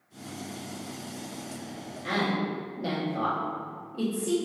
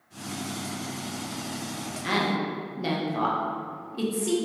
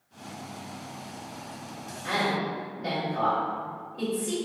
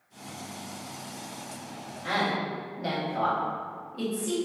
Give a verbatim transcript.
and then thought. It seemed